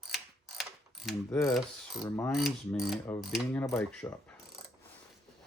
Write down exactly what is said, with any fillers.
And this reminds me of being in a bike shop.